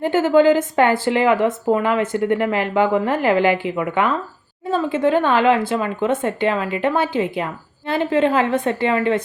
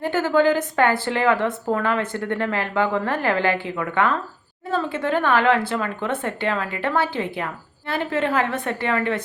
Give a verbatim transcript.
എന്നിട്ട് ഇതുപോലെ ഒരു സ്പാച്ചിലയോ അതോ സ്പൂണോ വെച്ചിട്ട് ഇതിൻ്റെ മേൽഭാഗം ഒന്ന് ലെവലാക്കി കൊടുക്കാം. ഇനി നമുക്കിതൊരു നാലോ അഞ്ചോ മണിക്കൂർ സെറ്റ് ചെയ്യാൻ വേണ്ടിയിട്ട് മാറ്റി വയ്ക്കാം. ഞാനിപ്പോൾ ഒരു ഹൽവ സെറ്റ് ചെയ്യാൻ വേണ്ടി വെച്ച്